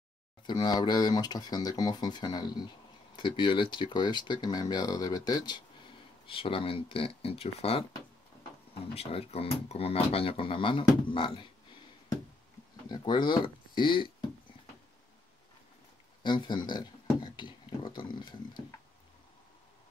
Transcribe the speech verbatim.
Hacer una breve demostración de cómo funciona el cepillo eléctrico este que me ha enviado de Betech. Solamente enchufar. Vamos a ver con, cómo me apaño con una mano. Vale. De acuerdo. Y encender. Aquí, el botón de encender.